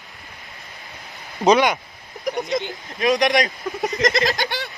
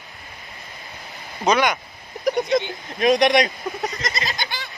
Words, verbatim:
बोलना ये उधर देख